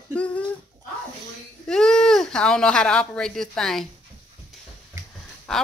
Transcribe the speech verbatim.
Ooh, I don't know how to operate this thing.